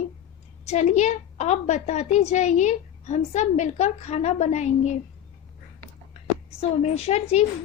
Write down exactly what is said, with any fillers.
चलिए आप बताते जाइए, हम सब मिलकर खाना बनाएंगे। सोमेश्वर जी